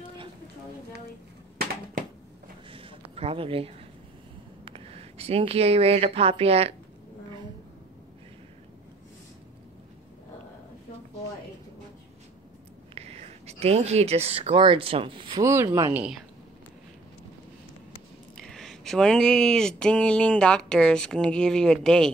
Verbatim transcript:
Petroleum jelly. Probably. Stinky, are you ready to pop yet? No. Uh, I feel full. I ate too much. Stinky just scored some food money. So one of these ding-a-ling doctors is going to give you a date.